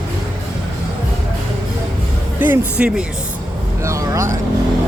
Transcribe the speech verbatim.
Team C B S. All right.